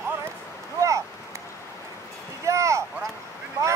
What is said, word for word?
Dua, tiga, orang